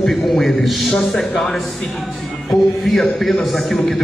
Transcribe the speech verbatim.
com eles. Confia apenas naquilo que Deus